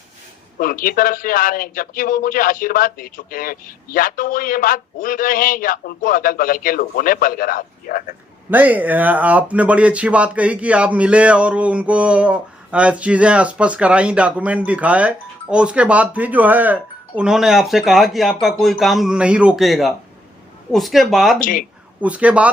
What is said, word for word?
उनकी तरफ से आ रहे हैं, जबकि वो मुझे आशीर्वाद दे चुके हैं। या तो वो ये बात भूल गए हैं या उनको अगल बगल के लोगों ने बलगरा दिया है। नहीं, आपने बड़ी अच्छी बात कही कि आप मिले और वो उनको चीज़ें स्पष्ट कराई, डॉक्यूमेंट दिखाए और उसके बाद फिर जो है उन्होंने आपसे कहा कि आपका कोई काम नहीं रोकेगा। उसके बाद उसके बाद